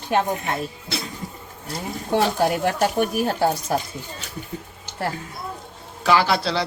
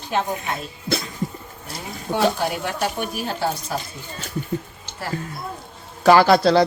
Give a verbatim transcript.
क्या वो भाई कौन करे बता को जी हतार साथी का का चला